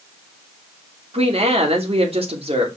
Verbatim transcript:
Queen Anne, as we have just observed,